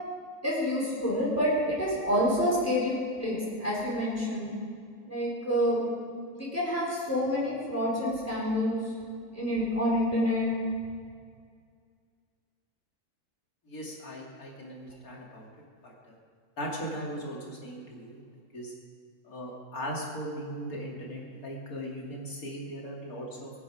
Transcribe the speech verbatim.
is useful, but it is also a scary place, as you mentioned. Like uh, we can have so many frauds and scandals in it on internet. Yes, i i can understand about it, but uh, that's what I was also saying to you, because uh, as for being the internet, like uh, you can say there are lots of